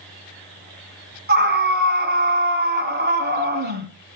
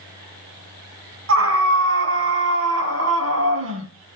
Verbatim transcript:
(no speech)